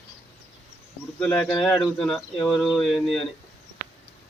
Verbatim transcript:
గుర్తులేకనే అడుగుతున్నా ఎవరు ఏంది అని.